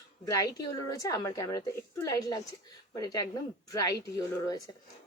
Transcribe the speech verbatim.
Bright yellow রয়েছে, আমার ক্যামেরাতে একটু লাইট লাগছে বাট এটা একদম ব্রাইট ইয়েলো রয়েছে।